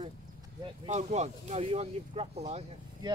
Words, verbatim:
Oh, go on. No, you're on your grapple, aren't you? Yeah.